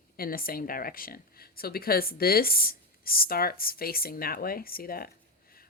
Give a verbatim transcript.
in the same direction. So because this starts facing that way, see that?